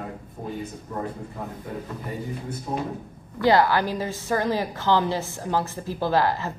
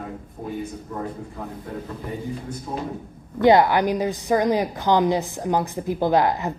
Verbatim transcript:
four years of growth have kind of better prepared you for this tournament? Yeah, I mean, there's certainly a calmness amongst the people that have